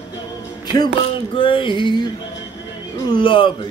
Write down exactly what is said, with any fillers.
to my grave, loving.